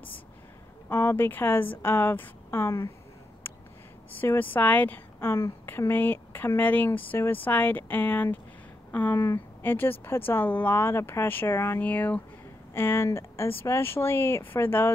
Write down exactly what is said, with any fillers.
all because of um, suicide, um, commi committing suicide, and um, it just puts a lot of pressure on you, and especially for those